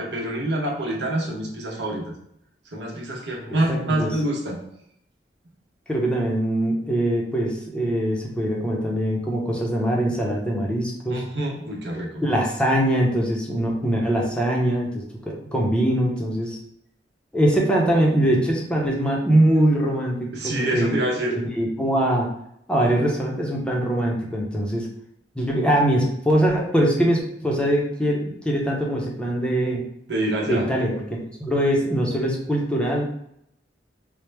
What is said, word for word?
Pepperoni y la napolitana son mis pizzas favoritas. Son las pizzas que más, más me Espectaculares. gustan. Creo que también, eh, pues, eh, se pudiera comer también como cosas de mar, ensaladas de mariscos, Uy, qué rico. lasaña, entonces uno, una lasaña, entonces tú ca- con vino, entonces ese plan también, y de hecho ese plan es ma- muy romántico Sí, eso te iba a porque decir. fui como a, a varios restaurantes, es un plan romántico, entonces yo creo que a mi esposa, por eso es que mi esposa quiere, quiere tanto como ese plan de, De ir de allá. Italia, porque no solo es, no solo es cultural,